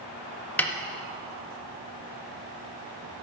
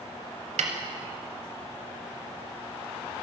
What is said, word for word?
(no speech)